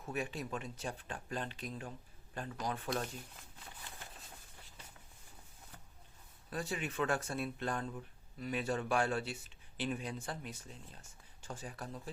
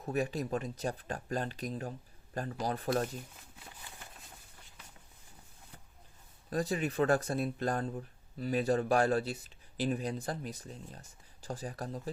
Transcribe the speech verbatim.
খুবই একটা important chapter, plant kingdom, plant morphology, হচ্ছে reproduction in plant, major biologist, invention, miscellaneous, ছশো একান্ন পেজ।